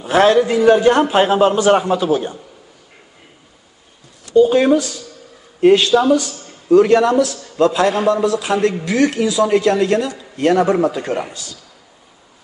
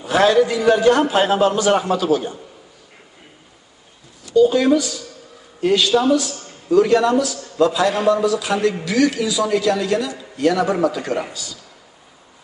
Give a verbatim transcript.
G'ayri dinlarga ham payg'ambarimiz rahmati bo'lgan. O'qiymiz, eshitamiz, o'rganamiz va payg'ambarimizni qanday buyuk inson ekanligini yana bir marta ko'ramiz.